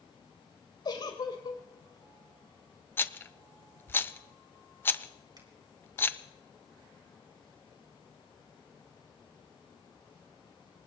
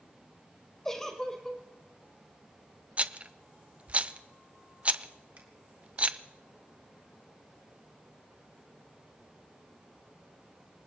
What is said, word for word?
(no speech)